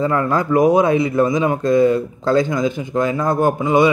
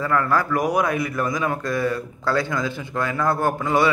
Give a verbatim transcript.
அதனாலனா இப்போ லோவர் ஐலிட்ல வந்து நமக்கு கலேஷன் வந்துருச்சுன்னு வச்சுக்கலாம். என்ன ஆகும் அப்படின்னா லோவர்